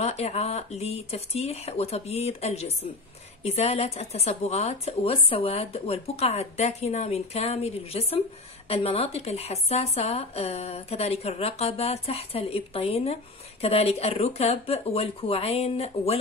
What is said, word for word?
رائعة لتفتيح وتبييض الجسم، إزالة التصبغات والسواد والبقع الداكنة من كامل الجسم، المناطق الحساسة كذلك الرقبة تحت الإبطين، كذلك الركب والكوعين